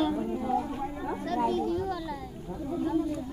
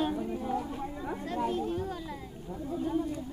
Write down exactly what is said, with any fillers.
सब टीवी वाला है।